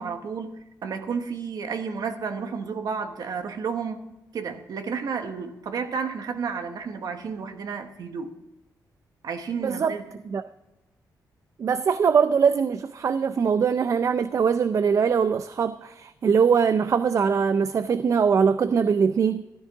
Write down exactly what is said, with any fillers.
على طول، اما يكون في اي مناسبه نروح نزور بعض، اروح لهم كده. لكن احنا الطبيعي بتاعنا احنا خدنا على ان احنا نبقى عايشين لوحدنا في هدوء، عايشين من غير. بالظبط كده. بس احنا برضو لازم نشوف حل في موضوع ان احنا نعمل توازن بين العيلة والاصحاب، اللي هو نحافظ على مسافتنا او علاقتنا بالاتنين.